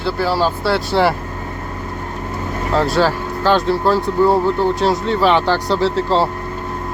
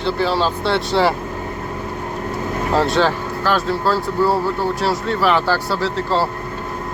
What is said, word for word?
dopiero na wsteczne, także w każdym końcu byłoby to uciążliwe, a tak sobie tylko